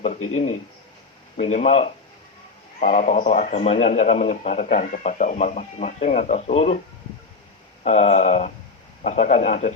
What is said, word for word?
seperti ini, minimal para tokoh-tokoh agamanya nanti akan menyebarkan kepada umat masing-masing atau seluruh uh, masyarakat yang ada